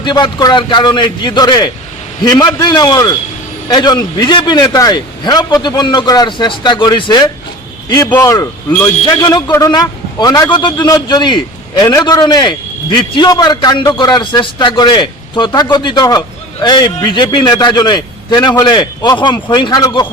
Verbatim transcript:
প্রতিবাদ করার কারণে যি ধরে হিমাদ্রি নামৰ এজন বিজেপি নেতাই হেয় প্রতিপন্ন করার চেষ্টা করেছে ই বৰ লজ্জাজনক ঘটনা। অনাগত দিনত যদি এনেধরনে দ্বিতীয়বার কাণ্ড করার চেষ্টা করে তথাকথিত এই বিজেপি নেতাজনে তেনেহলে অসম সংখ্যালঘু